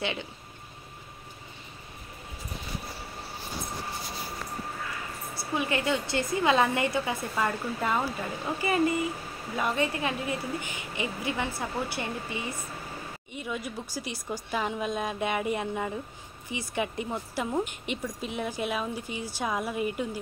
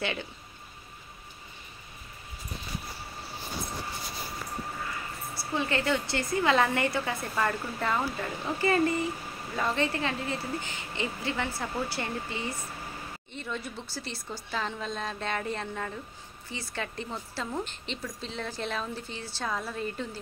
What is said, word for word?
ఎత్తాడు. స్కూల్కి అయితే వచ్చేసి వాళ్ళ అన్నయ్యతో కాసేపు ఆడుకుంటూ ఉంటాడు. ఓకే అండి, బ్లాగ్ అయితే కంటిన్యూ అవుతుంది. ఎవ్రీ వన్ సపోర్ట్ చేయండి ప్లీజ్. ఈరోజు బుక్స్ తీసుకొస్తాను వాళ్ళ డాడీ అన్నాడు. ఫీజు కట్టి మొత్తము ఇప్పుడు పిల్లలకి ఎలా ఉంది, ఫీజు చాలా రేటు ఉంది.